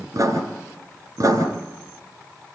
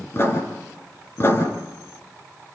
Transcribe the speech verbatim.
(no speech)